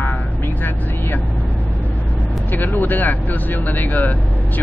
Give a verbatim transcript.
名山之一啊。这个路灯啊，都是用的那个